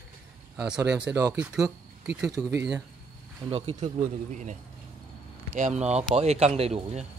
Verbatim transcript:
À, sau đây em sẽ đo kích thước kích thước cho quý vị nhé. Em đo kích thước luôn cho quý vị này. Em nó có ê căng đầy đủ nhé.